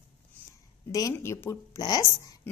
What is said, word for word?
Then you put plus.